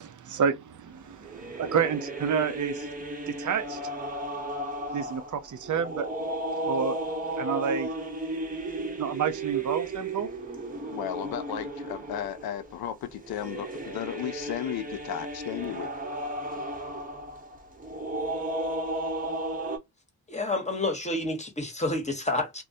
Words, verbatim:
So a great entrepreneur is detached, using a property term, but or and are they not emotionally involved then, Paul? Well, a bit like a, a, a property term, but they're at least semi-detached anyway. Yeah, I'm, I'm not sure you need to be fully detached.